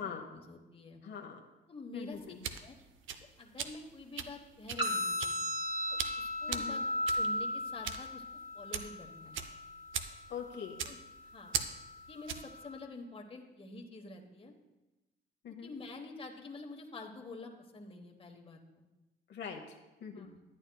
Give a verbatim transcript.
हाँ, चीज़ होती है। हाँ। तो हुँ, मेरा हुँ। सिर्फ है कि अगर मैं कोई भी बात कह रही हूँ, तो उसको हुँ, वो बात हुँ। सुनने के साथ-साथ उसको फ़ॉलो भी करना है। ओके। तो हाँ, ये मेरा सबसे मतलब इम्पोर्टेंट यही चीज़ रहती है, हुँ, क्योंकि हुँ। मैं नहीं चाहती कि मतलब मुझे फ़ालतू बोलना पसंद नहीं है पहली बात तो। राइट। हुँ, हाँ, हुँ।